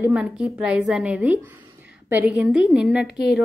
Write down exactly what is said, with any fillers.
మనకి ప్రైస్ అనేది పెరిగింది నిన్నటికి